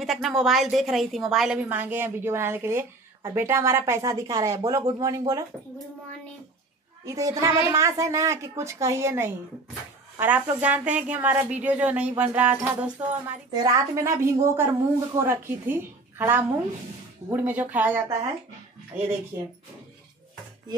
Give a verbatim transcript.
तक ना मोबाइल देख रही थी, मोबाइल अभी मांगे हैं वीडियो बनाने के लिए, और बेटा हमारा पैसा दिखा रहा है। बोलो गुड मॉर्निंग, बोलो गुड मॉर्निंग। ये तो इतना बदमाश है ना कि कुछ कहिए नहीं। और आप लोग जानते हैं कि हमारा वीडियो जो नहीं बन रहा था दोस्तों, हमारी तो रात में ना भिगो कर मूंग को रखी थी, खड़ा मूंग गुड़ में जो खाया जाता है। ये देखिए